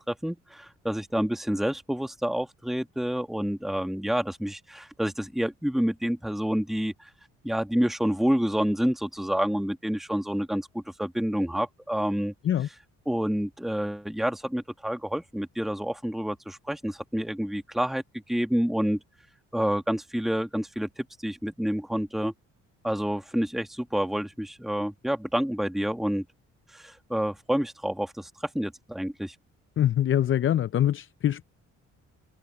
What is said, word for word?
treffen, dass ich da 'n bisschen selbstbewusster auftrete und, ähm, ja, dass mich dass ich das eher übe mit den Personen, die ja, die mir schon wohlgesonnen sind sozusagen und mit denen ich schon so 'ne ganz gute Verbindung habe. Ähm, Ja. und, äh, ja, das hat mir total geholfen, mit dir da so offen drüber zu sprechen. Das hat mir irgendwie Klarheit gegeben und, äh, ganz viele ganz viele Tipps, die ich mitnehmen konnte. Also, finde ich echt super. Wollte ich mich, äh, ja, bedanken bei dir und, äh, freue mich drauf auf das Treffen jetzt eigentlich. Mhm, ja, sehr gerne. Dann wünsche ich viel Sp